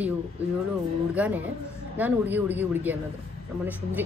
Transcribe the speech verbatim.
ಇವಳು ಹುಡುಗನೇ, ನಾನು ಹುಡುಗಿ ಹುಡುಗಿ ಹುಡುಗಿ ಅನ್ನೋದು ನಮ್ಮನೆ ಸುಂದ್ರಿ.